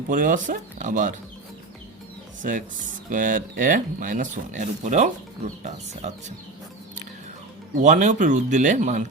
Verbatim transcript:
উপরেও আছে আবার সেক্স স্কোয়ার এ মাইনাস ওয়ান এর উপরেও রুটটা আছে। আচ্ছা ওয়ানের উপরে রুট দিলে মান